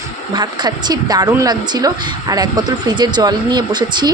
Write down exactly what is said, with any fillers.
ভাত খাচ্ছি, দারুণ লাগছিল। আর এক বোতল ফ্রিজের জল নিয়ে বসেছি।